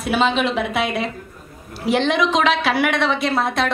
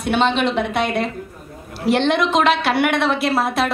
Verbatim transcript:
ಸಿನಿಮಾಗಳು ಬರ್ತಾ ಇದೆ. ಎಲ್ಲರೂ ಕೂಡ ಕನ್ನಡದ ಬಗ್ಗೆ ಮಾತಾಡೋ